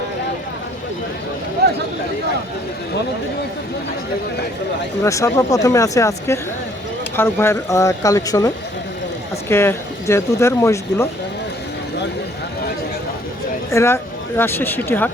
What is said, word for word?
আমরা সর্বপ্রথমে আছে আজকে ফারুক ভাইয়ের কালেকশনে আজকে যে দুধের মহিষগুলো, এরা রাজশাহী সিটি হাট।